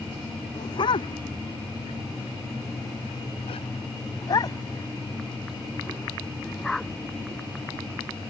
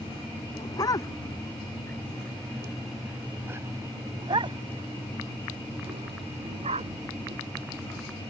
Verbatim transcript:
(no speech)